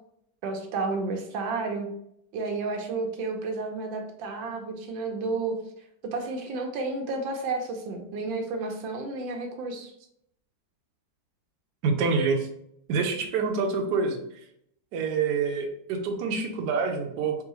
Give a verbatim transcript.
para o hospital universitário, e aí eu acho que eu precisava me adaptar à rotina do, do paciente que não tem tanto acesso, assim, nem à informação, nem a recursos. Entendi. Deixa eu te perguntar outra coisa. É, eu tô com dificuldade um pouco